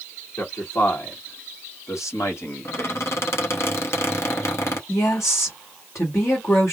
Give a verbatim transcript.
Chapter five. The Smiting Case. Yes, to be a grocer